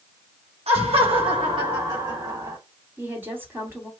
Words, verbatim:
He had just come to